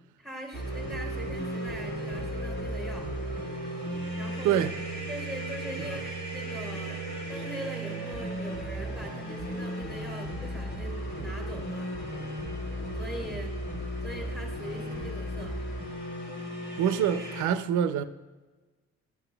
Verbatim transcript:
他应该随身携带这个心脏病的药，然后对，但是就是因为那个灯黑了以后，有人把他的心脏病的药不小心拿走了，所以所以他死于心肌梗塞。不是排除了人